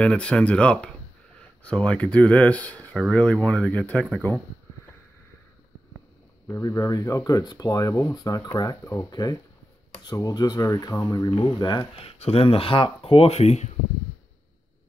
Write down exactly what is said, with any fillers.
then it sends it up. So I could do this if I really wanted to get technical. Very, very, oh good, it's pliable, it's not cracked, okay. So we'll just very calmly remove that. So then the hot coffee